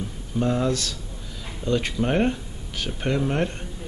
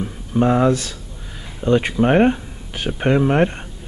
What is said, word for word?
Mars electric motor, just a perm motor.